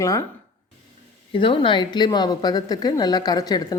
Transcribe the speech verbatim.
இதோ நான் இட்லி மாவு பதத்துக்கு நல்லா கரைச்சி எடுத்து